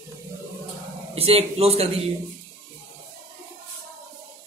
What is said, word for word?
इसे क्लोज कर दीजिए।